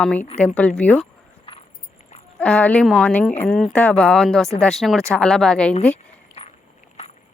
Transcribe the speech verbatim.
స్వామి temple view early morning ఎంత బాగుందో అసలు దర్శనం కూడా చాలా బాగా అయింది.